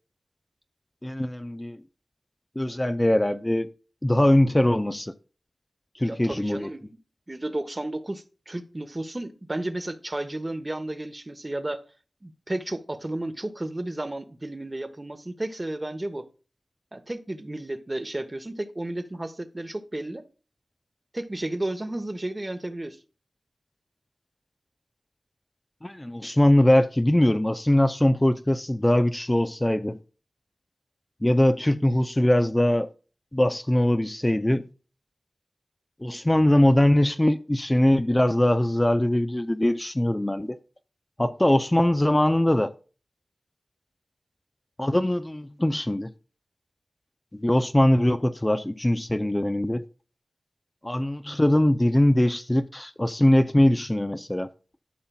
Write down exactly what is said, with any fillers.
En önemli özelliği herhalde daha üniter olması Ya Türkiye tabii canım, Cumhuriyeti'nin. yüzde doksan dokuz Türk nüfusun bence mesela çaycılığın bir anda gelişmesi ya da pek çok atılımın çok hızlı bir zaman diliminde yapılmasının tek sebebi bence bu. Yani tek bir milletle şey yapıyorsun. Tek o milletin hasletleri çok belli. Tek bir şekilde o yüzden hızlı bir şekilde yönetebiliyorsun. Aynen, Osmanlı belki bilmiyorum, asimilasyon politikası daha güçlü olsaydı ya da Türk nüfusu biraz daha baskın olabilseydi Osmanlı'da modernleşme işini biraz daha hızlı halledebilirdi diye düşünüyorum ben de. Hatta Osmanlı zamanında da adamın adını unuttum şimdi. Bir Osmanlı bürokratı var üçüncü Selim döneminde. Arnavutların dilini değiştirip asimile etmeyi düşünüyor mesela.